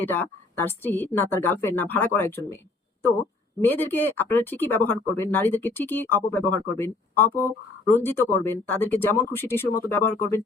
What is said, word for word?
এটা তার স্ত্রী না তার গার্লফ্রেন্ড না ভাড়া করা একজন মেয়ে। তো মেয়েদেরকে আপনারা ঠিকই ব্যবহার করবেন, নারীদেরকে ঠিকই অপব্যবহার করবেন, অপরঞ্জিত করবেন, তাদেরকে যেমন খুশি টিস্যুর মতো ব্যবহার করবেন,